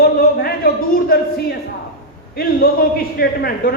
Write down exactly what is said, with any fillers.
वो लोग हैं जो दूरदर्शी हैं साहब। इन लोगों की स्टेटमेंट